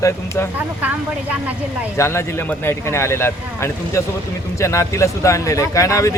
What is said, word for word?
तुमचा तालुका आंबोडे जालना जिल्हा आहे. जालना जिल्ह्यामधून या ठिकाणी आलेला आहात आणि तुमच्यासोबत तुम्ही तुमच्या नातीला सुद्धा आणलेलं आहे. काय नाव आहे?